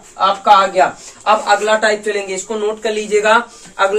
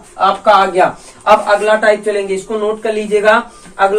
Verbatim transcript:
आपका आ गया। अब अगला टाइप चलेंगे, इसको नोट कर लीजिएगा। अगला